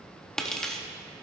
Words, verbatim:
(no speech)